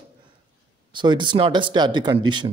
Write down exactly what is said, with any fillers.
So it is not a static condition.